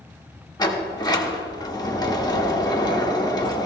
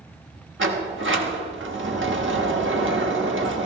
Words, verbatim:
(no speech)